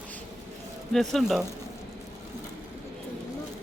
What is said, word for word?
രസമുണ്ടോ?